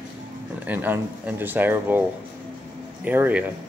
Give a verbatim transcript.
an un undesirable area.